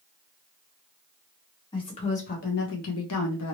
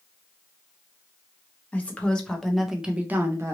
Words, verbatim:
I suppose, Papa, nothing can be done, but